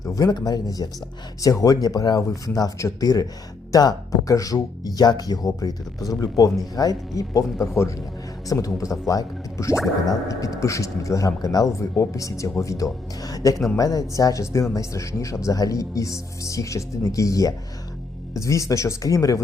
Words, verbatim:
Ви на каналі Назевса. Сьогодні я пограю в еф наф чотири та покажу, як його пройти. Тобто зроблю повний гайд і повне проходження. Саме тому постав лайк, підпишись на канал і підпишись на мій телеграм-канал в описі цього відео. Як на мене, ця частина найстрашніша взагалі із всіх частин, які є. Звісно, що скрімери